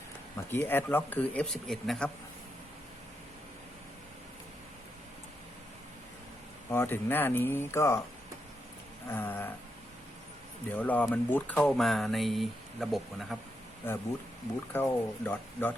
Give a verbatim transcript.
เมื่อกี้แอดล็อกคือ เอฟ สิบเอ็ด นะครับพอถึงหน้านี้ก็เดี๋ยวรอมันบูตเข้ามาในระบบนะครับบูตบูตเข้า dot dot